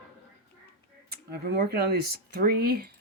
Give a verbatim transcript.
I've been working on these three